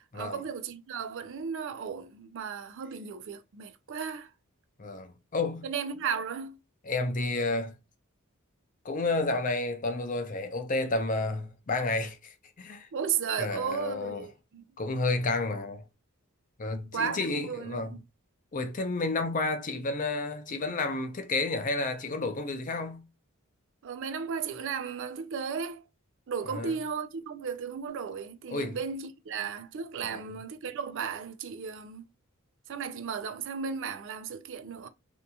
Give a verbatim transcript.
Ờ, công Vâng, việc của chị giờ vẫn ờ, ổn mà hơi bị nhiều việc, mệt quá. vâng. Ô, Bên em thế nào rồi? em thì ờ, cũng ờ, dạo này tuần vừa rồi phải o tê tầm uh, ba ngày. Ôi giời Ờ, ơi, cũng hơi căng mà. Ờ, chị quá căng chị luôn á. vâng. Ủa thế mấy năm qua chị vẫn ờ, chị vẫn làm thiết kế nhỉ hay là chị có đổi công việc gì khác không? Ờ, mấy năm qua chị vẫn làm ờ, thiết kế, đổi công ty À, thôi chứ công việc thì không có đổi. Thì ôi, bên chị là trước ờ, làm thiết kế đồ họa thì chị ờ, sau này chị mở rộng sang bên mảng làm sự kiện nữa.